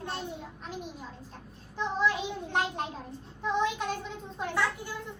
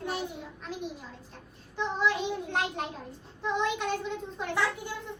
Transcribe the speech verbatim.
नहीं नहीं আমি নিইনি অরেঞ্জটা তো ও এই লাইট লাইট অরেঞ্জ তো ওই কালারস গুলো চুজ করেছে বাকি যেমন চুজ